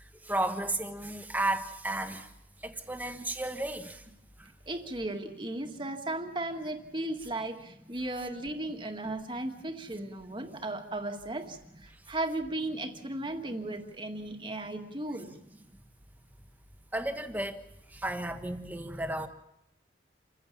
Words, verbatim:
progressing at an exponential rate. It really is. Uh, sometimes it feels like we are living in a science fiction novel our- ourselves. Have you been experimenting with any A I tool? A little bit, I have been playing around